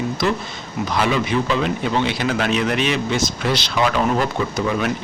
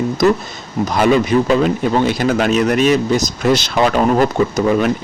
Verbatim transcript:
কিন্তু ভালো ভিউ পাবেন এবং এখানে দাঁড়িয়ে দাঁড়িয়ে বেশ ফ্রেশ হাওয়াটা অনুভব করতে পারবেন।